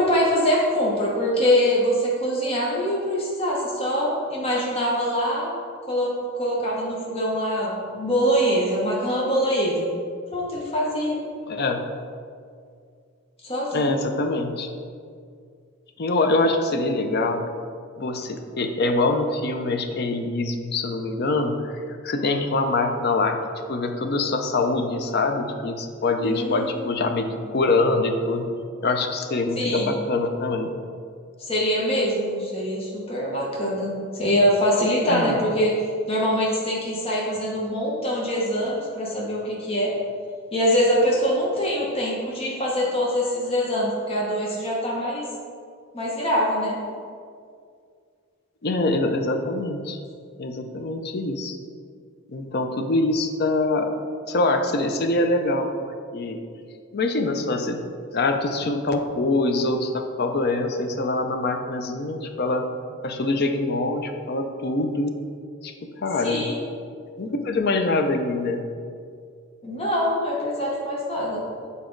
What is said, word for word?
Meu pai fazia compra, porque você cozinhar não ia precisar, você só imaginava lá, colo colocava no fogão lá bolonhesa, macarrão à bolonhesa. Pronto, ele fazia É, é, sozinho. exatamente. Eu, eu acho que seria legal você. É, é igual no filme, acho que é Elysium, se eu não me engano. Você tem aquela máquina lá que, tipo, vê toda a sua saúde, sabe? Tipo, você pode, eles podem, Uhum. tipo, já meio que curando e tudo. Eu acho que seria mega Sim, bacana também. seria mesmo, seria super bacana. Seria facilitar, né? É, Porque normalmente você tem que sair fazendo um montão de exames para saber o que que é. E às vezes a pessoa não tem o tempo de fazer todos esses exames, porque a doença já tá mais, mais grave, né? é, exa- exatamente. Exatamente isso. Então, tudo isso tá. Sei lá, seria, seria legal, porque. Imagina só, você. Ah, tô sentindo tal coisa, ou você tá com tal doença, aí você vai lá na maquinazinha, tipo, ela faz todo o diagnóstico, fala tudo. Tipo, cara, Sim, não precisa de mais nada ali, né? não, não ia precisar de mais nada.